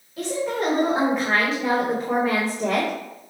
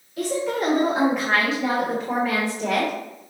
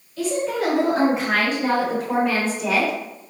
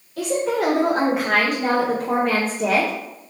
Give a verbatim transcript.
Isn't that a little unkind now that the poor man's dead?